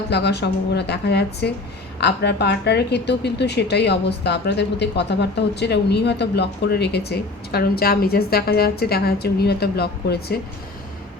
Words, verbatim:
লাগার সম্ভাবনা দেখা যাচ্ছে। আপনার পার্টনারের ক্ষেত্রেও কিন্তু সেটাই অবস্থা, আপনাদের মধ্যে কথাবার্তা হচ্ছে না, উনি হয়তো ব্লক করে রেখেছে, কারণ যা মেজাজ দেখা যাচ্ছে দেখা যাচ্ছে উনি হয়তো ব্লক করেছে।